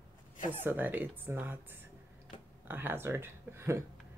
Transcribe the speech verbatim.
just so that it's not a hazard.